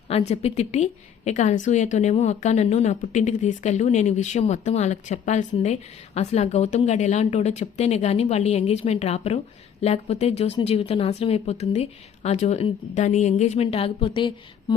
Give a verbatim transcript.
అని చెప్పి తిట్టి, ఇక అనసూయతోనేమో అక్క నన్ను నా పుట్టింటికి తీసుకెళ్ళు, నేను ఈ విషయం మొత్తం వాళ్ళకి చెప్పాల్సిందే, అసలు ఆ గౌతమ్ గారు ఎలా అంటాడో చెప్తేనే కానీ వాళ్ళు ఎంగేజ్మెంట్ ఆపరు, లేకపోతే జోస్ని జీవితం నాశనం అయిపోతుంది, ఆ జో దాని ఎంగేజ్మెంట్ ఆగిపోతే